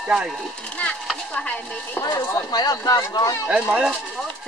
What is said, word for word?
Chơi. Nè,呢個係未起。我要縮米得唔得？唔該。誒，米啦。